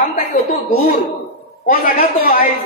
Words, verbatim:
आमकां येतो दूर हो जागा तो आयज